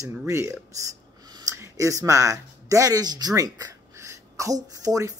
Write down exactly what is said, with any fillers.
and ribs. It's my daddy's drink, Coke forty-five.